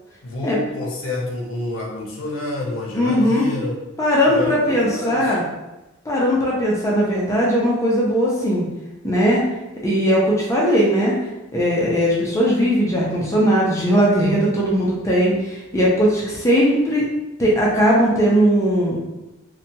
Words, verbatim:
Vou, conserto um, um ar-condicionado, uma Uhum. geladeira, Parando para né? Tudo pensar, básico. parando para pensar, na verdade, é uma coisa boa sim, né? E é o que eu te falei, né? É, é, as pessoas vivem de ar-condicionado, de geladeira, todo mundo tem, e é coisas que sempre te- acabam tendo um